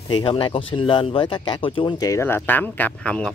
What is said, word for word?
Thì hôm nay con xin lên với tất cả cô chú anh chị đó là tám cặp hồng ngọc